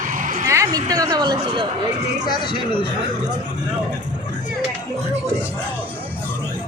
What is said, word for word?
হ্যাঁ মিথ্যা কথা বলেছিল। এই দিকটা সেই নদী